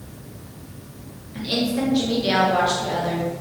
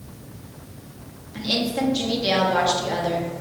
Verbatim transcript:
Infant Jimmy Dale watched the other.